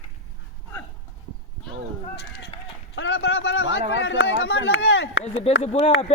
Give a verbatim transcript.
பரவாயில்ல பரவாயில்ல வாய்ப்பு எடுத்து கமாண்ட் லாவே பேசி பேசி பூரா